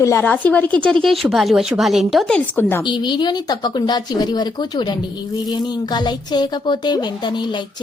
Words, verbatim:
తులా రాశి వారికి జరిగే శుభాలు అశుభాలేంటో తెలుసుకుందాం. ఈ వీడియోని తప్పకుండా చివరి వరకు చూడండి. ఈ వీడియోని ఇంకా లైక్ చేయకపోతే వెంటనే లైక్